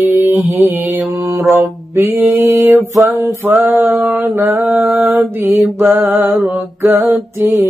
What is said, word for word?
بهم ربي فانفعنا ببركته